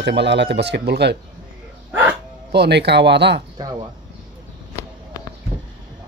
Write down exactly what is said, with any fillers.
Te malala te basketball ka. Po, na ikawa na. Ikawa.